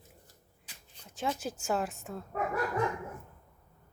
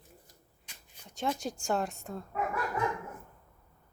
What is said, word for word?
Котяче царство.